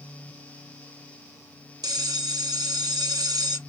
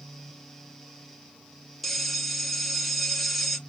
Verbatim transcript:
(no speech)